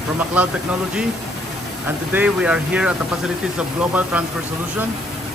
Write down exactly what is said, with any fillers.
from MacLeod Technology, and today we are here at the facilities of Global Transfer Solution